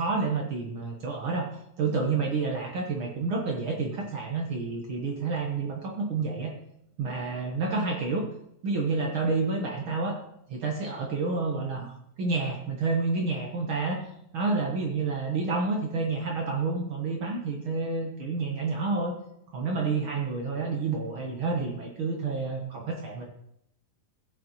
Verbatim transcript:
khó để mà tìm, ờ, chỗ ở đâu. Tưởng tượng như mày đi Đà Lạt á, thì mày cũng rất là dễ tìm khách sạn á, thì thì đi Thái Lan, đi Bangkok nó cũng vậy á. Mà nó có hai kiểu, ví dụ như là tao đi với bạn tao á, thì tao sẽ ở kiểu, ờ, gọi là, cái nhà, mình thuê nguyên cái nhà của người ta á. Đó là ví dụ như là đi đông á, thì thuê nhà hai ba tầng luôn, còn đi vắng thì thuê, kiểu, nhà nhỏ nhỏ thôi. Còn nếu mà đi hai người thôi á, đi với bồ hay gì đó thì mày cứ thuê phòng khách sạn rồi.